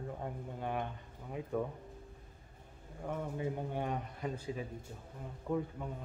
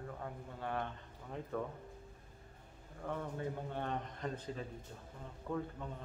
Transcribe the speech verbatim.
ano ang mga mga ito. Uh, may mga ano sila dito, mga cult, mga